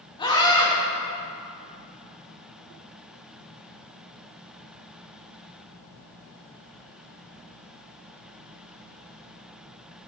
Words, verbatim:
(no speech)